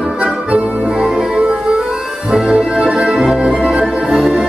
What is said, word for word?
(no speech)